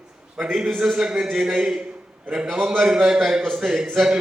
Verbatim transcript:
but ఈ business లకు నేను జాయిన్ అయ్యి రేపు నవంబర్ ఇరవై తారీఖు వస్తే ఎగ్జాక్ట్లీ